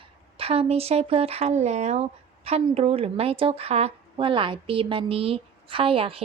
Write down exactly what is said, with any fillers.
ถ้าไม่ใช่เพื่อท่านแล้วท่านรู้หรือไม่เจ้าคะว่าหลายปีมานี้ข้าอยากเห็น